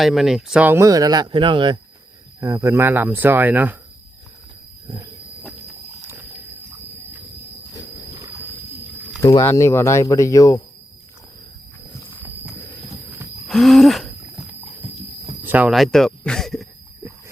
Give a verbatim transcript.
มานี่ซองมือแล้วล่ะพี่น้องเลยเพิ่นมาลำซอยเนาะทุกวันนี้บ่ได้บ่ได้อยู่เศร้าหลายเติบ